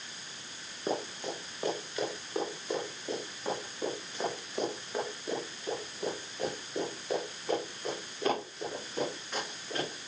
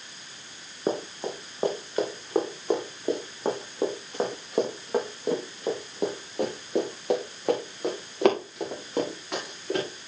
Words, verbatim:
(no speech)